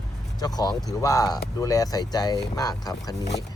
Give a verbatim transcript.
เจ้าของถือว่าดูแลใส่ใจมากครับคันนี้